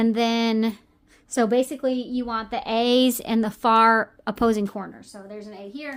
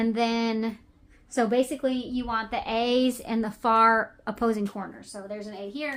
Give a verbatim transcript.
And then, so basically you want the A's in the far opposing corners. So there's an A here,